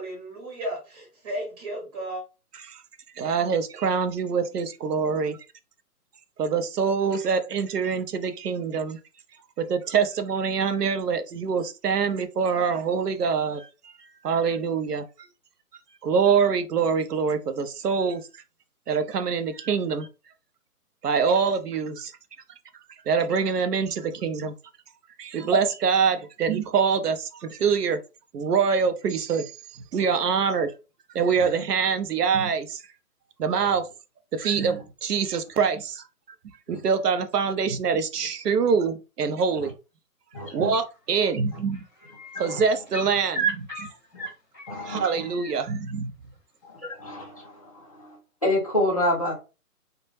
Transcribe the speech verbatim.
Hallelujah. Thank you, God. God has crowned you with his glory. For the souls that enter into the kingdom, with the testimony on their lips, you will stand before our holy God. Hallelujah. Glory, glory, glory for the souls that are coming in the kingdom by all of you that are bringing them into the kingdom. We bless God that he called us peculiar royal priesthood. We are honored that we are the hands, the eyes, the mouth, the feet of Jesus Christ. We built on a foundation that is true and holy. Walk in, possess the land. Hallelujah.